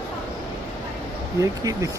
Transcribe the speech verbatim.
ये कि देखिए